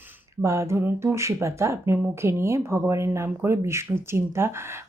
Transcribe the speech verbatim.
বা ধরুন তুলসী পাতা আপনি মুখে নিয়ে ভগবানের নাম করে বিষ্ণুর চিন্তা